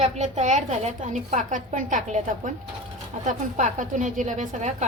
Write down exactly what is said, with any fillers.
आपल्या तयार झाल्यात आणि पाकात पण टाकल्यात आपण. आता आपण पाकातून ह्या जिलेब्या सगळ्या